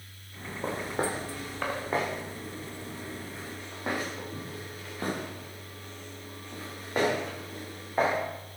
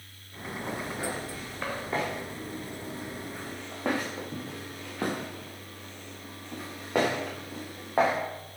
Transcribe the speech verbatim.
(no speech)